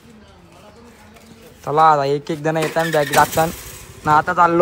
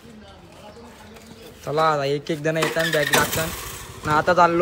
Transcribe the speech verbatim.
चला आता एक एक जण येतात बॅग टाकतात ना. आता चाललो